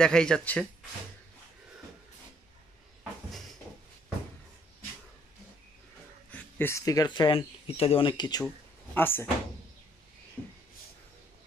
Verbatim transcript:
দেখাই যাচ্ছে। Speaker, fan ইত্যাদি অনেক কিছু আছে।